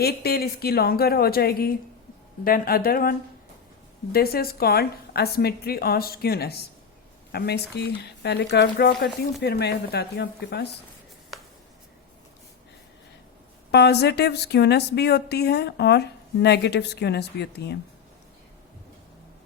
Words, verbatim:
एक टेल इसकी लॉन्गर हो जाएगी then other one. This is called asymmetry और स्क्यूनेस। अब मैं इसकी पहले कर्व ड्रॉ करती हूँ, फिर मैं बताती हूँ आपके पास। पॉजिटिव स्क्यूनेस भी होती है और नेगेटिव स्क्यूनेस भी होती है।